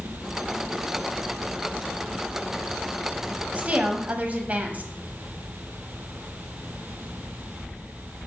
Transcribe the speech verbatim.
Still, others advanced.